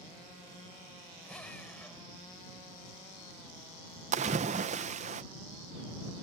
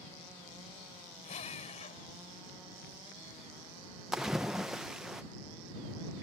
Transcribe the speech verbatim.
(no speech)